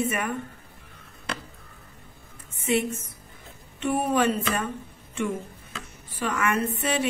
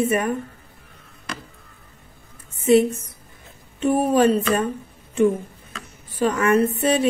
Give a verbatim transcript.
six, two ones are two. So answer